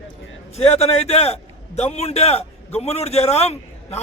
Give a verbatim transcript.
చేతనైతే దమ్ముంటే గమ్మునూరు జయరాం